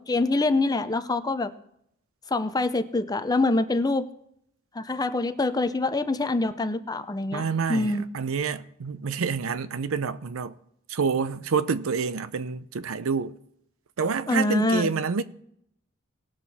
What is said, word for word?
เกมที่เล่นนี่แหละ แล้วเขาก็แบบส่องไฟใส่ตึกอะแล้วเหมือนมันเป็นรูปคล้ายๆโปรเจคเตอร์ก็เลยคิดว่าเอ๊ะมันใช่อันเดียวกันหรือเปล่าอะไรเงี้ยไม่ไม่อืมอันนี้ไม่ใช่อย่างนั้นอันนี้เป็นแบบเหมันแบบโชว์โชว์ตึกตัวเองอ่ะเป็นจุดถ่ายรูปแต่ว่าอ่ถ้าเป็นเกมาอันนั้นไม่